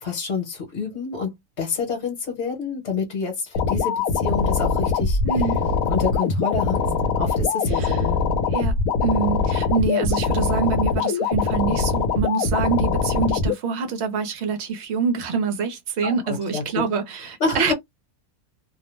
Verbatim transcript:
fast schon zu üben und besser darin zu werden, damit du jetzt für diese Beziehung das auch richtig Mhm. unter Kontrolle hast? Oft ist es ja so. Ja, mhm. Ne, also ich würde sagen, bei mir war das auf jeden Fall nicht so. Man muss sagen, die Beziehung, die ich davor hatte, da war ich relativ jung, grade mal sechzehn. Oh Also Gott, ja ich gut. glaube